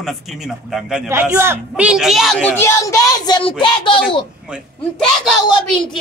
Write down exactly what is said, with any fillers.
Nafikiri mimi nakudanganya basi. Binti yangu jiongeze mtego huo. Mtego huo binti.